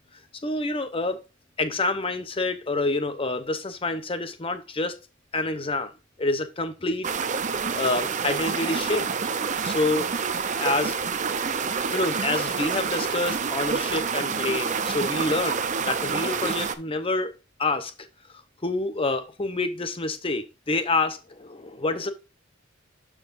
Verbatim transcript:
So you know, uh, exam mindset or a, you know uh, business mindset is not just an exam. It is a complete uh, identity shift. So as you know, as we have discussed ownership and blame, so we learned that the hero project never ask who uh, who made this mistake. They ask what is the